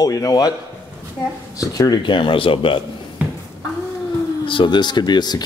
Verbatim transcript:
Oh, you know what? Yeah. Security cameras, I'll bet. Oh. So this could be a security